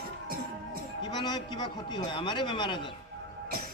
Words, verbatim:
কিবা নহয় কিবা ক্ষতি হয় আমাৰে বেমাৰ আজাৰ